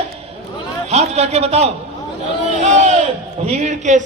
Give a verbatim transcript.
हाथ करके बताओ। भीड़ के